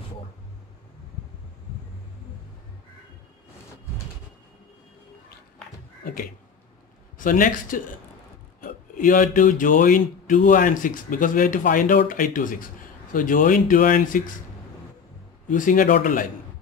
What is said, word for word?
Okay, so next uh, you have to join two and six because we have to find out eight to six. So join two and six using a dotted line.